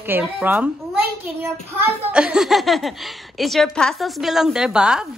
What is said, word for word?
came from? Lincoln, your puzzle. Is your puzzles belong there, Bob?